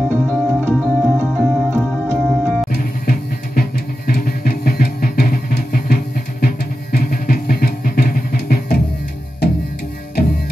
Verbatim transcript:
(no speech)